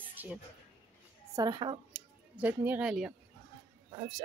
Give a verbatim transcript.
مسكين صراحه جاتني غاليه. معرفتش